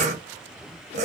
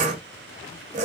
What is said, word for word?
(no speech)